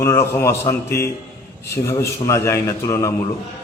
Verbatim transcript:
কোনো রকম অশান্তি সেভাবে শোনা যায় না তুলনামূলক।